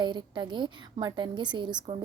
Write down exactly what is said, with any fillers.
ಡೈರೆಕ್ಟಾಗಿ ಮಟನ್ಗೆ ಸೇರಿಸ್ಕೊಂಡು